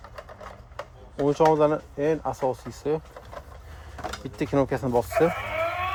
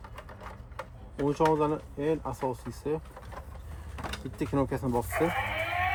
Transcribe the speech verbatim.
O'sha odamning eng asosiysi bitta knopkasini bossa